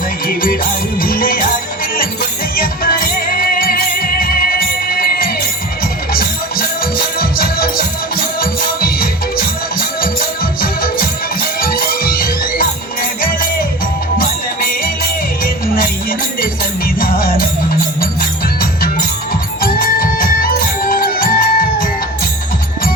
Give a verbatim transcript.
Sannidhanam